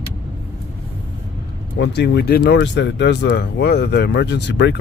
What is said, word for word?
One thing we did notice that it does the what the emergency brake